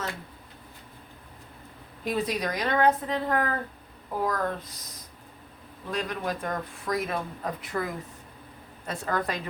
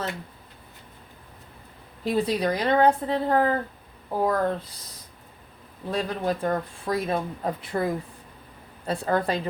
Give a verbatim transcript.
he was either interested in her or living with her freedom of truth as Earth Angel